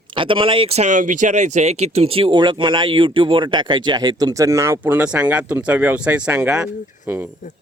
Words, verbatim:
आता मला एक सांग विचारायचं आहे की तुमची ओळख मला यूट्यूबवर टाकायची आहे. तुमचं नाव पूर्ण सांगा, तुमचा व्यवसाय सांगा.